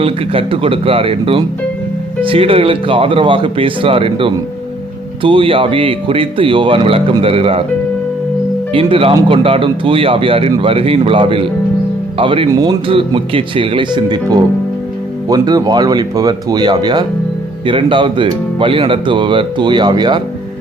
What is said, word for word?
கற்றுக் கொடுக்கிறார் என்றும் சீடர்களுக்கு ஆதரவாக பேசுகிறார் என்றும் தூய ஆவியை குறித்து யோவான் விளக்கம் தருகிறார். இன்று நாம் கொண்டாடும் தூய ஆவியாரின் வருகையின் விழாவில் அவரின் மூன்று முக்கிய செயல்களை சிந்திப்போம். ஒன்று, வாழ்வளிப்பவர் தூய ஆவியார். இரண்டாவது, வழி நடத்துபவர் தூய ஆவியார்.